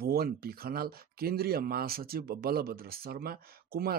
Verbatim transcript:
Bhuwan P Khanal, केन्द्रीय महासचिव बलभद्र शर्मा, कुमार